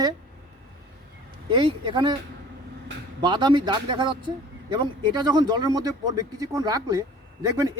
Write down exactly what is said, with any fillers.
এই এখানে বাদামি দাগ দেখা যাচ্ছে এবং এটা যখন জলের মধ্যে পড়বে কিছুক্ষণ রাখলে দেখবেন